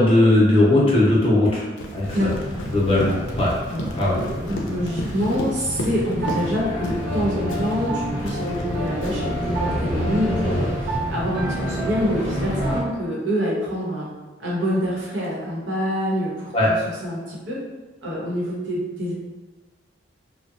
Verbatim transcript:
de, de route, d'autoroute, globalement. Ouais. Ah. Logiquement, c'est envisageable que de temps en temps, je puisse rejoindre la pêche et avoir un petit peu souvenir ou vice-versa, que eux aillent prendre un, un bon air frais à la campagne pour te ouais. ressourcer un petit peu. Euh, au niveau de tes, tes